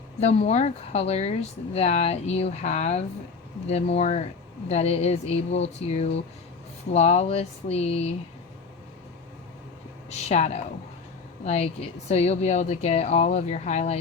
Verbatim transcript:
the more colors that you have, the more that it is able to flawlessly shadow. Like, so you'll be able to get all of your highlights